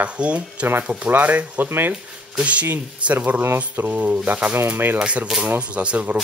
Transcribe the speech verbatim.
Yahoo, cel mai populare, Hotmail, cât și serverul nostru, dacă avem un mail la serverul nostru sau serverul